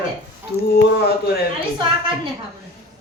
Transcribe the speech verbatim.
તું તો રે અરે સ્વાકાત ને ખાવું